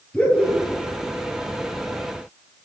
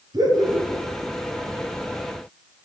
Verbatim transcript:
(no speech)